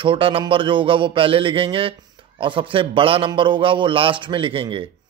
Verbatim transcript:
छोटा नंबर जो होगा वो पहले लिखेंगे और सबसे बड़ा नंबर होगा वो लास्ट में लिखेंगे।